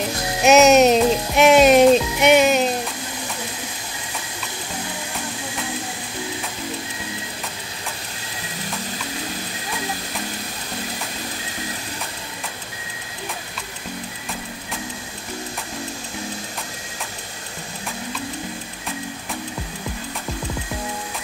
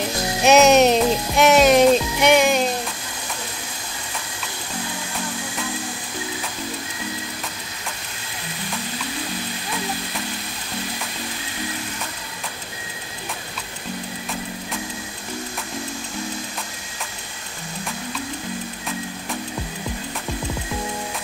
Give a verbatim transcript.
Hey, hey, hey.